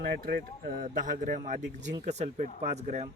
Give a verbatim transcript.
nitrate दहा gram अधिक zinc sulphate पाच ग्रॅम